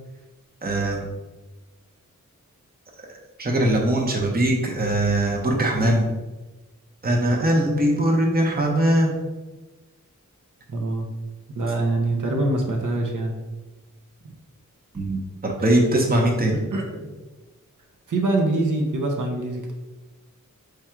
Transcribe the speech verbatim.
آه، شجر الليمون، شبابيك، آه، برج حمام. انا قلبي برج حمام. اه، لا يعني تقريبا ما سمعتهاش يعني. مم. طب طيب بتسمع مين تاني؟ في بقى انجليزي، في بسمع انجليزي كتير.